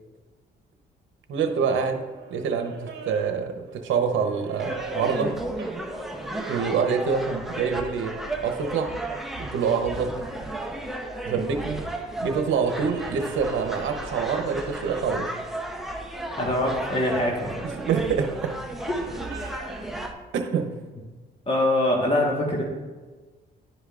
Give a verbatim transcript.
وفضلت بقى قاعد، لقيت العيال بتت- بتتشعبط على العارضة، وبعدين كده قام جاي يقول لي عاوز تطلع؟ قلت له اه عاوز اطلع. شبكني، جيت اطلع على طول، لسه ما ما قعدتش على الارض لقيت نفسي وقعت على الارض. انا رايح الى هناك. اه لا انا فاكر